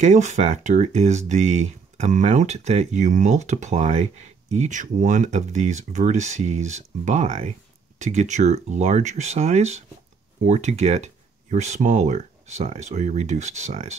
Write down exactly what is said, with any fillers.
scale factor is the amount that you multiply each one of these vertices by to get your larger size or to get your smaller size or your reduced size.